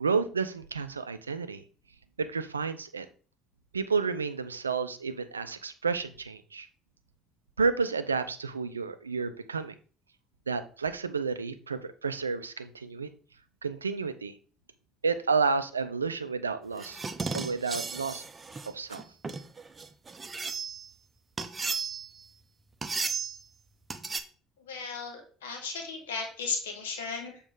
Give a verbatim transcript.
Growth doesn't cancel identity, it refines it. People remain themselves even as expression change. Purpose adapts to who you're, you're becoming. That flexibility pre- preserves continui- continuity. It allows evolution without loss or without loss of self. Well, actually, that distinction